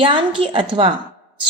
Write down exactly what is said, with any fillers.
ज्ञान की अथवा